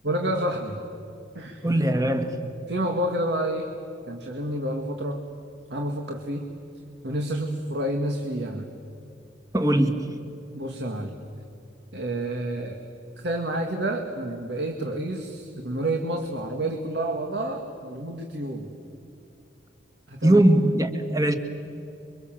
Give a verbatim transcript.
بقول لك يا صاحبي، قول لي يا غالي. في موضوع كده بقى ايه كان شاغلني بقاله فترة. عم بفكر فيه ونفسي اشوف رأي الناس فيه يعني. قول لي. بص يا معلم، آه، تخيل معايا كده انك بقيت رئيس جمهورية مصر العربية دي كلها على بعضها لمدة يوم. هتعمل ايه؟ يوم يعني يا باشا؟